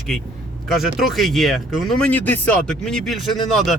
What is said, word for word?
Каже, трохи є. Кажу, ну мені десяток, мені більше не треба.